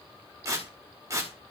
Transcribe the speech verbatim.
(no speech)